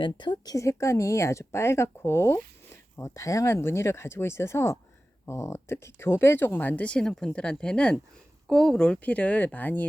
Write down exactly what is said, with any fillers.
특히 색감이 아주 빨갛고 어, 다양한 무늬를 가지고 있어서 어, 특히 교배족 만드시는 분들한테는 꼭 롤피를 많이